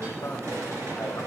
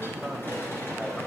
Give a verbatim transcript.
(no speech)